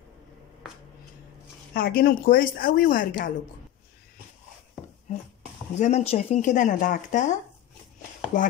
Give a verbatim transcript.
هعجنهم كويس قوي وهرجع لكم. زي ما انتم شايفين كده انا دعكتها